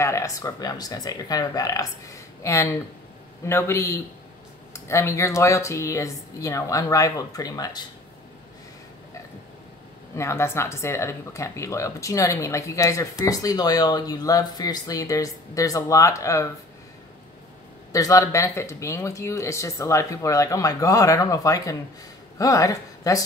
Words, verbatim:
badass, Scorpio. I'm just gonna say it. You're kind of a badass, and nobody. I mean, your loyalty is, you know, unrivaled pretty much. Now, that's not to say that other people can't be loyal, but you know what I mean. Like, you guys are fiercely loyal. You love fiercely. There's there's a lot of there's a lot of benefit to being with you. It's just a lot of people are like, oh my God, I don't know if I can. Oh, I don't, that's